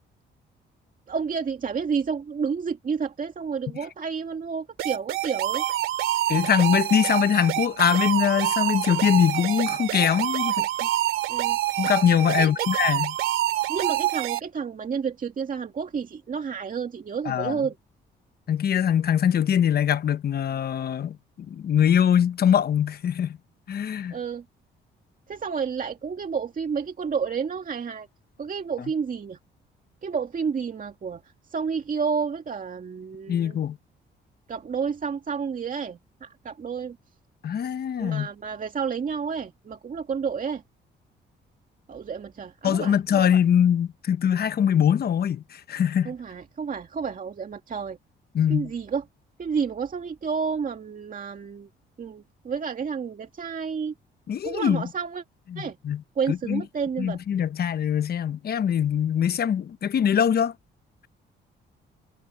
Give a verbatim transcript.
Ông kia thì chả biết gì, xong đứng dịch như thật đấy, xong rồi được vỗ tay hoan hô các kiểu các kiểu. Cái thằng bên đi sang bên Hàn Quốc à bên uh, sang bên Triều Tiên thì cũng không kém, ừ. Cũng gặp nhiều vậy vấn đề. Nhưng mà cái thằng cái thằng mà nhân vật Triều Tiên sang Hàn Quốc thì chị nó hài hơn, chị nhớ thằng à, đấy hơn. Thằng kia thằng thằng sang Triều Tiên thì lại gặp được uh, người yêu trong mộng. Ừ. Thế xong rồi lại cũng cái bộ phim mấy cái quân đội đấy nó hài hài. Có cái bộ à. phim gì nhỉ? Cái bộ phim gì mà của Song Hye Kyo với cả um, cặp đôi song song gì đấy, cặp đôi à. mà mà về sau lấy nhau ấy, mà cũng là quân đội ấy. Hậu duệ mặt trời. Hậu duệ mặt trời thì từ từ hai không một bốn rồi. Không phải, không phải, không phải Hậu duệ mặt trời. Ừ. Phim gì cơ? Phim gì mà có Song Hye Kyo mà mà với cả cái thằng đẹp trai cũng là họ Song ấy. Hey, quên xứ mất tên nhân vật. Phim đẹp trai rồi xem. Em thì mới xem cái phim đấy lâu chưa?